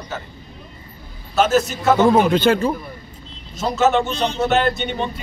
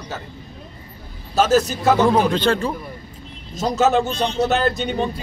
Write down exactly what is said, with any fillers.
তাদের শিক্ষা সংখ্যালঘু সম্প্রদায়ের যিনি মন্ত্রী